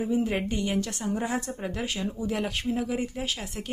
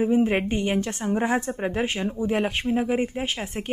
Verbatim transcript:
अरविंद रेड्डी यांच्या संग्रहाचं प्रदर्शन उद्या लक्ष्मीनगर इथल्या शासकीय